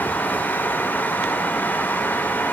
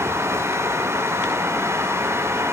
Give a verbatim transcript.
(no speech)